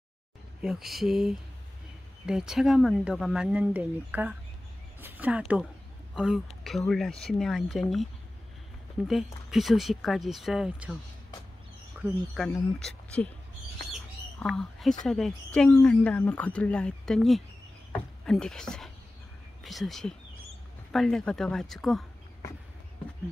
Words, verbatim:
역시 내 체감 온도가 맞는 데니까 십사 도. 어휴, 겨울 날씨네 완전히. 근데 비 소식까지 있어요 저. 그러니까 너무 춥지. 어, 햇살에 쨍 한 다음에 거둘라 했더니 안 되겠어요. 비 소식 빨래 걷어가지고